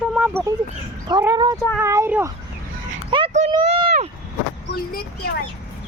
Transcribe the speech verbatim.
તો માં ભાઈ ફરેરો તો આયરો એ કુનુ કુલદીપ કહેવાય